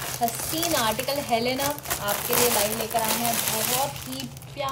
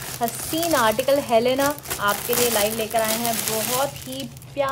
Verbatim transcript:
हसीन article Helena आपके लिए लाइव लेकर आए हैं। बहुत ही